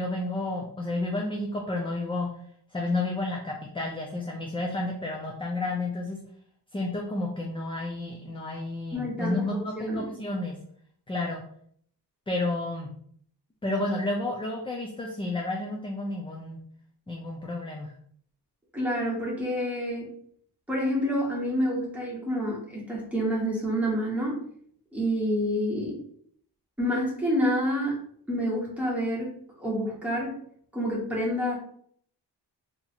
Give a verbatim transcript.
Yo vengo, o sea, yo vivo en México, pero no vivo, ¿sabes? No vivo en la capital, ya sé, o sea, mi ciudad es grande, pero no tan grande, entonces siento como que no hay, no No hay, hay pues no, tantas no, no tengo opciones. opciones, claro, pero, pero bueno, luego, luego que he visto, sí, la verdad yo no tengo ningún, ningún problema. Claro, porque, por ejemplo, a mí me gusta ir como a estas tiendas de segunda mano y más que nada me gusta ver o buscar como que prendas